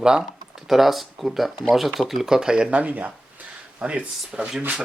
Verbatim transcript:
Dobra, to teraz, kurde, może to tylko ta jedna linia. No nic, sprawdzimy sobie.